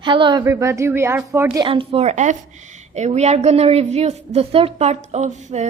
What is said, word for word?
Hello everybody, we are four D and four F. Uh, we are gonna review the third part of uh,